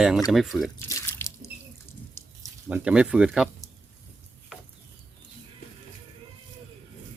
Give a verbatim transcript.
แกงมันจะไม่ฝืดมันจะไม่ฝืดครับ